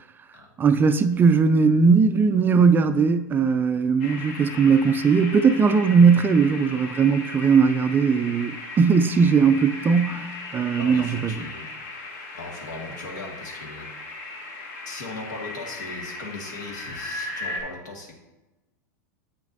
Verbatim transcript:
Un classique que je n'ai ni lu ni regardé. Euh, mon Dieu, qu'est-ce qu'on me l'a conseillé? Peut-être qu'un jour je m'y mettrai, le jour où j'aurai vraiment plus rien à regarder et, et si j'ai un peu de temps. Euh, mais Non, il non, j'ai faut pas que vu. tu. Non, faut vraiment que tu regardes parce que si on en parle autant, c'est c'est comme les séries. Si, si tu en parles autant, c'est